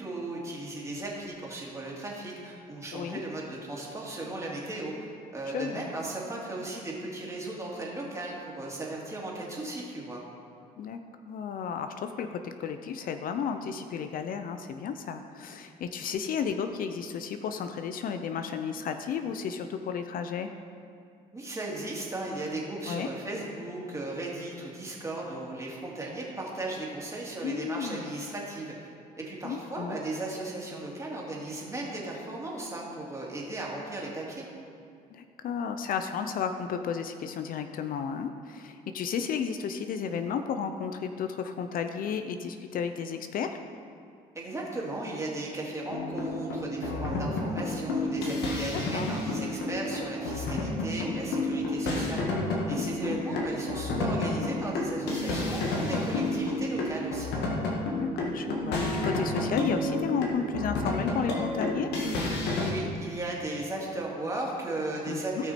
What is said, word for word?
Il faut utiliser des applis pour suivre le trafic ou changer Oui. de mode de transport selon la météo. Euh, Je de vois. même, un sapin fait aussi des petits réseaux d'entraide locale pour euh, s'avertir en cas de souci, tu vois. D'accord. Alors, je trouve que le côté collectif, ça aide vraiment à anticiper les galères, hein, c'est bien ça. Et tu sais s'il y a des groupes qui existent aussi pour s'entraider sur les démarches administratives ou c'est surtout pour les trajets? Oui, ça existe, hein. Il y a des groupes sur euh, Oui. Facebook, euh, Reddit ou Discord où les frontaliers partagent des conseils sur les démarches Hmm. administratives. Et puis parfois, bah, D'accord. des associations locales organisent même des performances hein, pour euh, aider à remplir les papiers. D'accord. C'est rassurant de savoir qu'on peut poser ces questions directement, hein. Et tu sais s'il existe aussi des événements pour rencontrer d'autres frontaliers et discuter avec des experts? Exactement, il y a des cafés-rencontres, des forums d'information, des ateliers animés par des experts sur la fiscalité ou la sécurité sociale. Et ces événements, bah, ils sont souvent organisés par des associations ou des collectivités locales aussi. D'accord, je vois. Et côté social, il y a aussi des rencontres plus informelles pour les frontaliers? Oui, il y a des after-work, euh, des Mhm. apéros